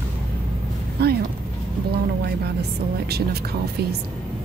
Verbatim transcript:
I am blown away by the selection of coffees